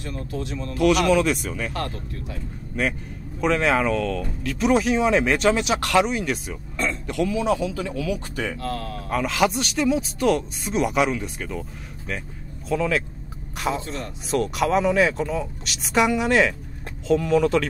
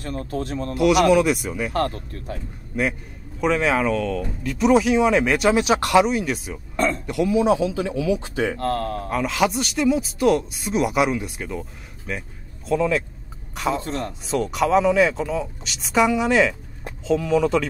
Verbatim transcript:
の当時物の当時物ですよね。ハードっていうタイプね。これね、あのリプロ品はねめちゃめちゃ軽いんですよ。で本物は本当に重くて、ああの外して持つとすぐ分かるんですけどね、このねかそう革のねこの質感がね本物とリ